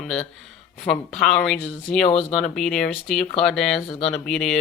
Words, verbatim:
The, from Power Rangers, Zeo is going to be there. Steve Cardenas is going to be there.